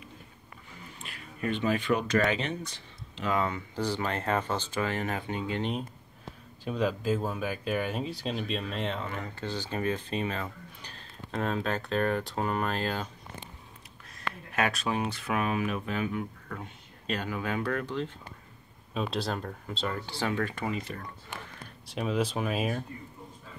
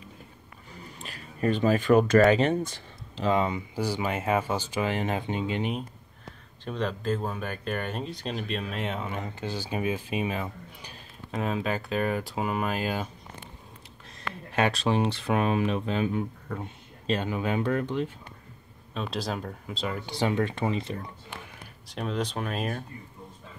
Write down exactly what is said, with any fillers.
Here's my frilled dragons. Um, this is my half Australian, half New Guinea. Same with that big one back there. I think he's going to be a male now because it's going to be a female. And then back there, it's one of my uh, hatchlings from November. Yeah, November, I believe. No, December. I'm sorry, December twenty-third. Same with this one right here.